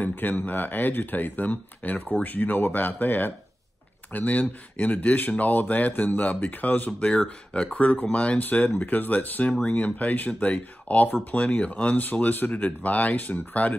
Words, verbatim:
and can uh, agitate them. And of course, you know about that. And then in addition to all of that, then uh, because of their uh, critical mindset and because of that simmering impatient, they offer plenty of unsolicited advice and try to